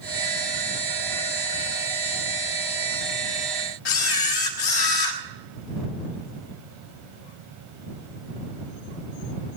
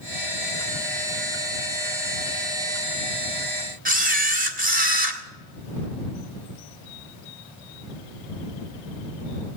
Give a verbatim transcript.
(no speech)